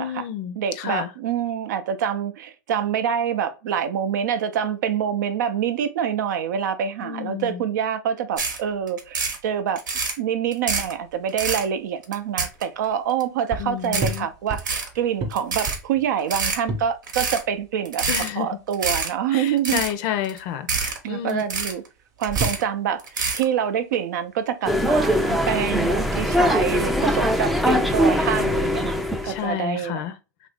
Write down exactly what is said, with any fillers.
อะค่ะ ม คเด็กแ่บบ ะ อืม อาจจะจำ จำไม่ได้แบบหลายโมเมนต์ อาจจะจำเป็นโมเมนต์แบบนิด ๆ หน่อย ๆ เวลาไปหอืาแล้วเจอคุม ณย่าก็จะแบบ เออ เจอแบบนิด ๆ หน่อย ๆ อาจจะไม่ได้รายละเอียดมากนัก แต่ก็ โอ้ พอจะอืเข้าใจเลยค่ะม ว่ากลิ่นของแบบผู้ใหญ่บางท่านก็ ก็จะเป็นกลิ่นแบบเฉพาะตัวเนาะ ใช่ ใช่ค่ะ อแืล้วก็จะม อยู่ ความทรงจำแบบที่เราได้กลิ่นนั้นก็จะกลับมาถึงแป้งที่ใช้ แล้วก็แบบ อา ช่วยให้ ก็ใชจ่ะได้คแ่บะ บ